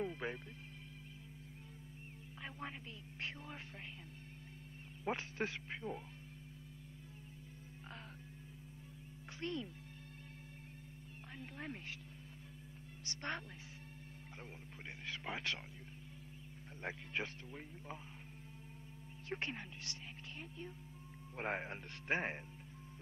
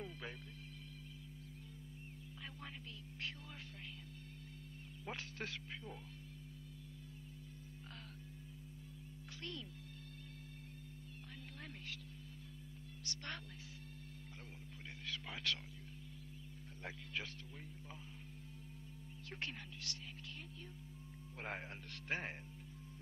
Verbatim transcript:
Ooh, baby. I want to be pure for him. What's this pure? Uh, clean. Unblemished. Spotless. I don't want to put any spots on you. I like you just the way you are. You can understand, can't you? What I understand